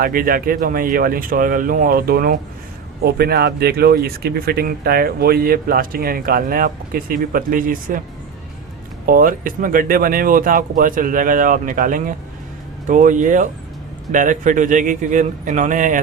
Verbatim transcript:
आगे जाके तो मैं ये वाली इंस्टॉल कर लूँ। और दोनों ओपन है, आप देख लो। इसकी भी फिटिंग टाइट वो ये प्लास्टिक है, निकालना है आपको किसी भी पतली चीज़ से। और इसमें गड्ढे बने हुए होते हैं, आपको पता चल जाएगा जब आप निकालेंगे। तो ये डायरेक्ट फिट हो जाएगी क्योंकि इन्होंने